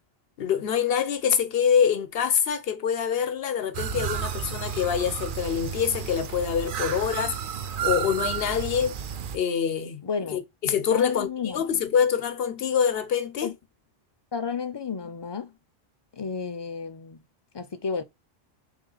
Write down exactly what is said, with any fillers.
Lo- No hay nadie que se quede en casa que pueda verla, de repente alguna persona que vaya a hacer la limpieza, que la pueda ver por horas, o, o no hay nadie eh, Bueno, que, que se está turne mi contigo, que mamá. se pueda turnar contigo de repente. Está realmente mi mamá. eh, Así que bueno.